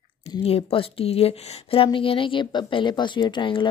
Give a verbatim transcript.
ये पोस्टीरियर, फिर आपने कहना है कि पहले पोस्टीरियर ट्रायंगल